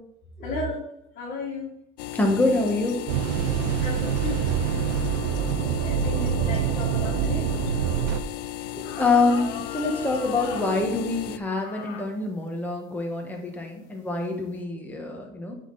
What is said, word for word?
Hello, how are you? I'm good, how are you? I'm good. Anything would you like to talk about today? Um, so let's talk about why do we have an internal monologue going on every time, and why do we, uh, you know,